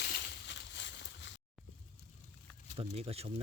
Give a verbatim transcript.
ต้นนี้ก็ชม